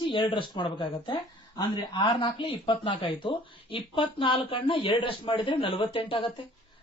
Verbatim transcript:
ಎರಡರಷ್ಟು ಮಾಡಬೇಕಾಗತ್ತೆ. ಅಂದ್ರೆ ಆರ್ ನಾಲ್ಕಲೆ ಇಪ್ಪತ್ನಾಲ್ಕು ಆಯ್ತು. ಇಪ್ಪತ್ನಾಲ್ಕನ್ನ ಎರಡರಷ್ಟು ಮಾಡಿದ್ರೆ ನಲವತ್ತೆಂಟು ಆಗತ್ತೆ.